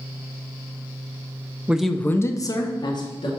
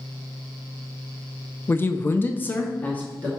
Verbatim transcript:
Were you wounded, sir? Asked the